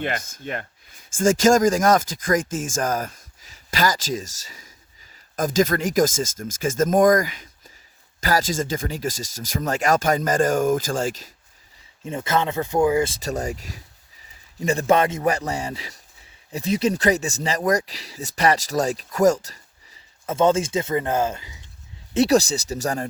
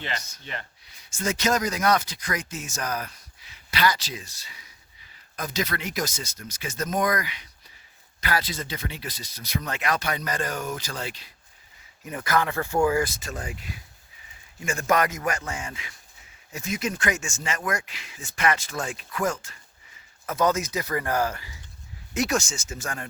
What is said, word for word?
Yeah, yeah. So they kill everything off to create these uh, patches of different ecosystems, because the more patches of different ecosystems, from like alpine meadow to like, you know, conifer forest to like, you know, the boggy wetland, if you can create this network, this patched like quilt of all these different uh, ecosystems on a